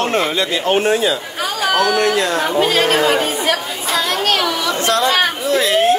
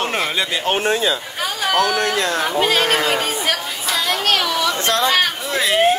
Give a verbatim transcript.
Owner, lihat nih ownernya. Halo. Ownernya. Mami dari mau dessert. Sarangnya. Sarang.